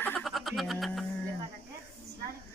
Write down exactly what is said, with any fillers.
Yeah.